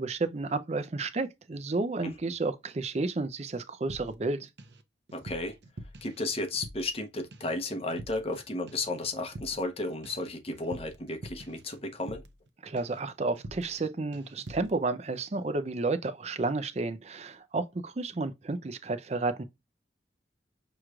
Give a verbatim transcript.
bestimmten Abläufen steckt. So entgehst du auch Klischees und siehst das größere Bild. Okay. Gibt es jetzt bestimmte Details im Alltag, auf die man besonders achten sollte, um solche Gewohnheiten wirklich mitzubekommen? Klar, so achte auf Tischsitten, das Tempo beim Essen oder wie Leute auch Schlange stehen. Auch Begrüßung und Pünktlichkeit verraten